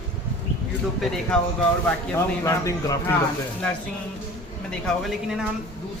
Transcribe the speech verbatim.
YouTube पे देखा होगा और बाकी अपने नर्सिंग में देखा होगा, लेकिन है ना हम दूध